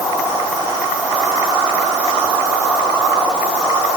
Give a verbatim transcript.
(no speech)